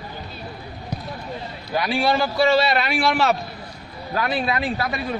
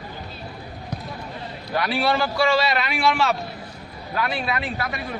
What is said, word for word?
Running warm up করো ভাই, running warm up, running running তাড়াতাড়ি করো।